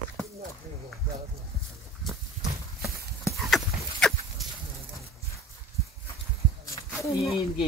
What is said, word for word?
In